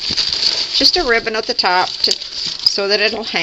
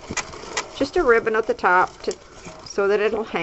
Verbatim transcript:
just a ribbon at the top to, so that it'll hang.